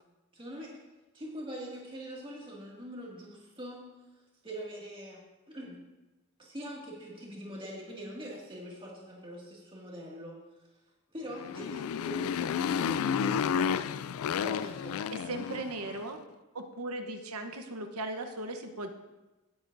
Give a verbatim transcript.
Secondo me cinque paia di occhiali da sole sono il numero giusto per avere sia anche più tipi di modelli, quindi non deve essere per forza sempre lo stesso modello, però è sempre nero, oppure dice anche sull'occhiale da sole si può